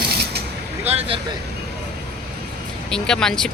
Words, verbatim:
ఇంకా మంచి